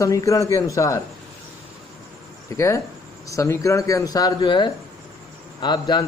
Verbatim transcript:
समीकरण के अनुसार, ठीक है, समीकरण के अनुसार जो है आप जान